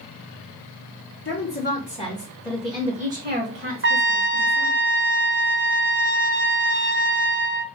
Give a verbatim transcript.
German savant says that at the end of each hair of a cat's whiskers